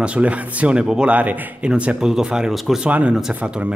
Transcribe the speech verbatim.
una sollevazione popolare e non si è potuto fare lo scorso anno e non si è fatto nemmeno